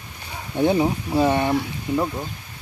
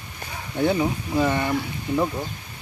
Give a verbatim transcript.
Ayan, no, mga hinog, oh.